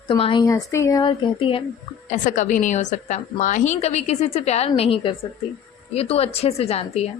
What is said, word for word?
तो माही हंसती है और कहती है ऐसा कभी नहीं हो सकता, माही कभी किसी से प्यार नहीं कर सकती, ये तू अच्छे से जानती है।